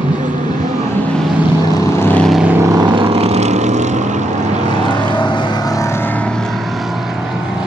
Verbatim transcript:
(no speech)